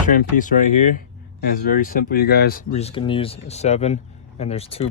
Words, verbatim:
trim piece right here, and it's very simple, you guys. We're just gonna use a seven, and there's two